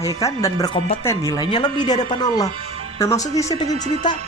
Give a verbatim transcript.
ya kan, dan berkompeten, nilainya lebih di hadapan Allah. Nah maksudnya saya pengen cerita